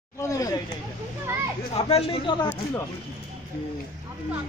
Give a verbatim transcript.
Apple নিয়ে চলে আসছিল।